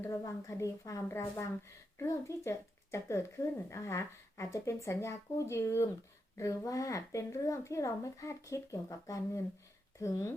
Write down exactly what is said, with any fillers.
ระวังคดีความระวังเรื่องที่จะจะเกิดขึ้นนะคะอาจจะเป็นสัญญากู้ยืมหรือว่าเป็นเรื่องที่เราไม่คาดคิดเกี่ยวกับการเงินถึง